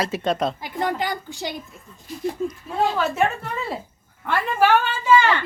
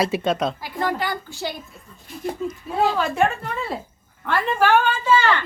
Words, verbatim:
ತಿಕ್ಕತ್ತ